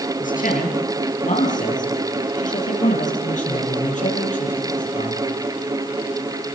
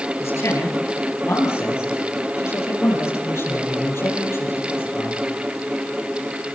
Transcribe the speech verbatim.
Scriene Manfred, che è converso funzionale in un certo circo postale.